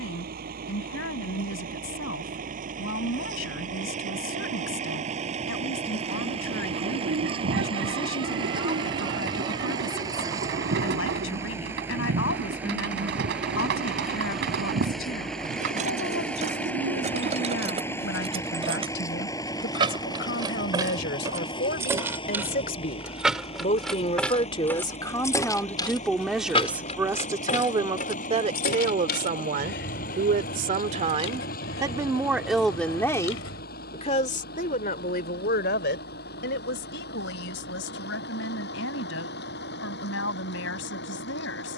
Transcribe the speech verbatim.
and hearing in the music itself, while measured, is to a certain extent, at least an arbitrary grouping, as musicians have become for practical purposes. I like to read, and I always been able I'll take care of the books too. I have just the usual do now when I get them back to you. The principal compound measures are four beat and six beat, both being referred to as compound duple measures, for us to tell them a pathetic tale of someone who at some time had been more ill than they, because they would not believe a word of it, and it was equally useless to recommend an antidote for malde mare such as theirs.